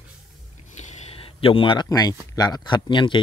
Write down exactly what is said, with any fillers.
Dùng đất này là đất thịt nha anh chị.